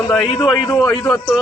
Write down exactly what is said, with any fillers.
ಒಂದು ಐದು ಐದು ಐದು ಹತ್ತು